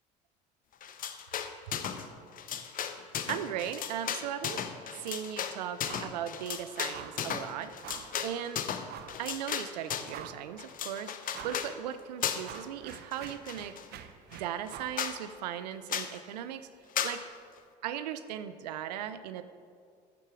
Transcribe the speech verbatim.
I'm great. Um, so I've been seeing you talk about data science a lot, and I know you study computer science, of course, but what, what confuses me is how you connect data science with finance and economics. Like, I understand data in a